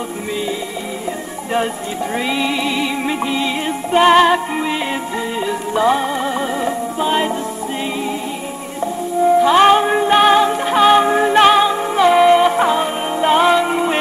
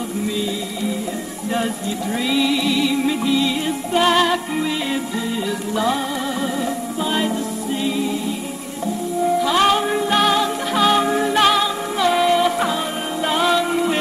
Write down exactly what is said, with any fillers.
Does he dream he is back with his love by the sea? How long, how long, oh, how long